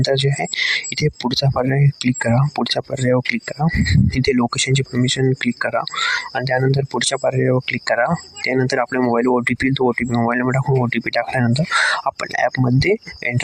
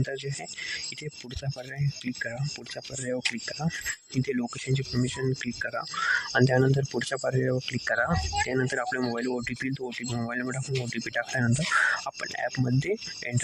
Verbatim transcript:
नंतर जे आहे इथे पुढचा पर्याय क्लिक करा, पुढच्या पर्यायावर क्लिक करा, इथे लोकेशनची परमिशन क्लिक करा आणि त्यानंतर पुढच्या पर्यायावर क्लिक करा. त्यानंतर आपल्या मोबाईलवर ओ टी पी तो ओ टी पी मोबाईलमध्ये टाकून ओ टी पी टाकल्यानंतर आपण ॲपमध्ये एंटर